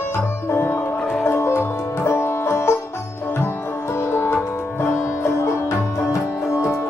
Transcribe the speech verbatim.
(no speech)